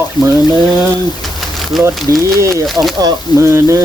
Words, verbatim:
มือหนึ่งรสดีอ่องออกมือหนึ่ง